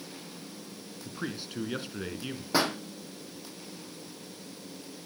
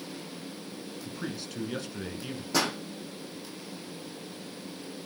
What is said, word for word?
the priest who yesterday evening